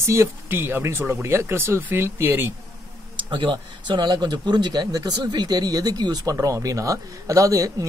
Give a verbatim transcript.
C F T அப்படின்னு சொல்லக்கூடிய crystal field theory. ஓகேவா? ஸோ நல்லா கொஞ்சம் புரிஞ்சுக்க, இந்த கிறிஸ்டல் ஃபீல்ட் தியரி எதுக்கு யூஸ் பண்றோம் அப்படின்னா, அதாவது